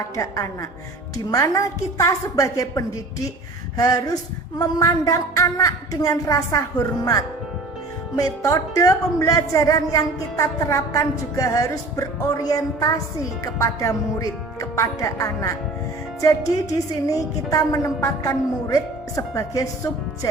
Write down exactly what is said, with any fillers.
pada anak, di mana kita sebagai pendidik harus memandang anak dengan rasa hormat. Metode pembelajaran yang kita terapkan juga harus berorientasi kepada murid, kepada anak. Jadi di sini kita menempatkan murid sebagai subjek.